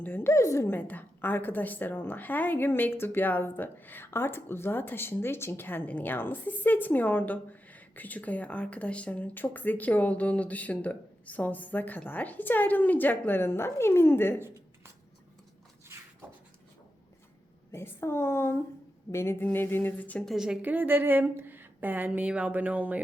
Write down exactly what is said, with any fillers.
Döndü, üzülmedi. Arkadaşlar ona her gün mektup yazdı. Artık uzağa taşındığı için kendini yalnız hissetmiyordu. Küçük ayı arkadaşlarının çok zeki olduğunu düşündü. Sonsuza kadar hiç ayrılmayacaklarından emindi. Ve son. Beni dinlediğiniz için teşekkür ederim. Beğenmeyi ve abone olmayı